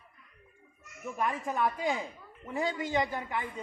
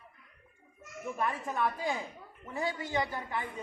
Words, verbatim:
जो गाड़ी चलाते हैं उन्हें भी यह जानकारी दे